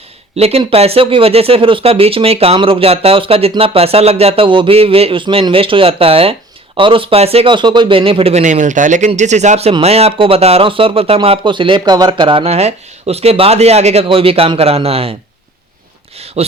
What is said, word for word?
लेकिन पैसों की वजह से फिर उसका बीच में ही काम रुक जाता है, उसका जितना पैसा लग जाता है वो भी उसमें इन्वेस्ट हो जाता है और उस पैसे का उसको कोई बेनिफिट भी नहीं मिलता है। लेकिन जिस हिसाब से मैं आपको बता रहा हूँ, सर्वप्रथम आपको स्लैब का वर्क कराना है, उसके बाद ही आगे का कोई भी काम कराना है।